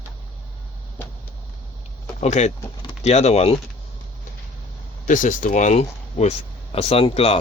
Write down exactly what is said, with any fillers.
Okay, the other one. This is the one with a sunglass.